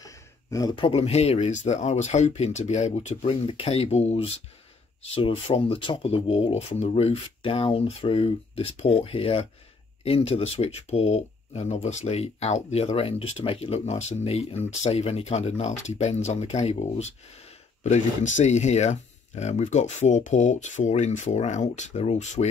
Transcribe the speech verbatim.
Now the problem here is that I was hoping to be able to bring the cables sort of from the top of the wall or from the roof down through this port here into the switch port, and obviously out the other end, just to make it look nice and neat and save any kind of nasty bends on the cables. But as you can see here, um, we've got four ports, four in, four out. They're all switched.